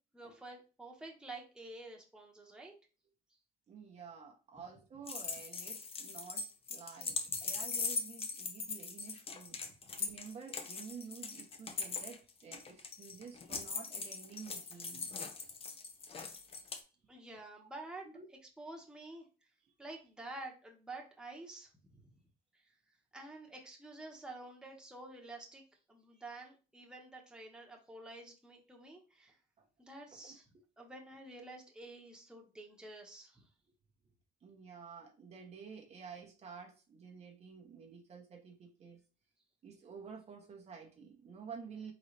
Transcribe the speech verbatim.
perfect, perfect like A I responses, right? Yeah, also uh, let's not lie. A I has this give laziness too. Remember when you use it to generate uh, excuses for not attending meetings? Yeah, but expose me like that, but eyes and excuses sounded so realistic um, than even the trainer apologized me to me. That's when I realized A I is so dangerous. Yeah, the day A I starts generating medical certificates, it's over for society. No one will